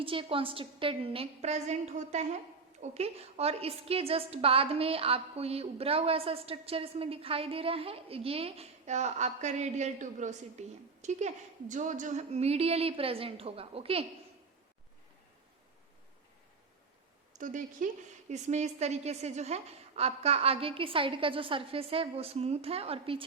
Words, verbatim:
नीचे कॉन्स्ट्रिक्टेड नेक प्रेजेंट होता है, ओके okay? और इसके जस्ट बाद में आपको ये उभरा हुआ ऐसा स्ट्रक्चर इसमें दिखाई दे रहा है, ये आपका रेडियल ट्यूबरोसिटी है, ठीक है, जो जो मीडियली प्रेजेंट होगा, ओके okay? तो देखिए इसमें इस तरीके से जो है आपका आगे की साइड का जो सरफेस है वो स्मूथ है और पीछे